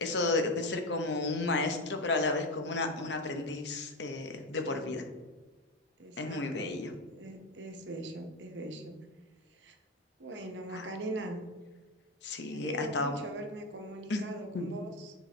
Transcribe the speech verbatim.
eso de, de ser como un maestro, pero a la vez como una, un aprendiz eh, de por vida. Es muy Exacto, bello. es, es bello, es bello. Bueno, Macarena, me Sí, ha alegro mucho estado. haberme comunicado con vos.